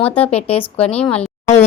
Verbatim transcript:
మూత పెట్టేసుకొని మళ్ళీ ఐదు